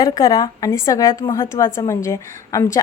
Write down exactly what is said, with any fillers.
share करा आणि सगळ्यात महत्त्वाचं म्हणजे आमच्या